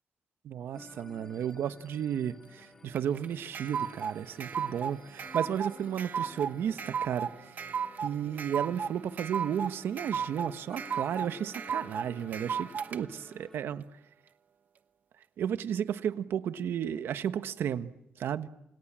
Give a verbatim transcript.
Nossa, mano, eu gosto de, de fazer ovo mexido, cara, é sempre bom. Mas uma vez eu fui numa nutricionista, cara, e ela me falou pra fazer o ovo sem a gema, só a clara. Eu achei sacanagem, velho. Eu achei que, putz, é, é um... eu vou te dizer que eu fiquei com um pouco de. Achei um pouco extremo, sabe?